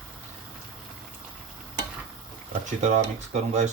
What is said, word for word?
अच्छी तरह मिक्स करूंगा इसको।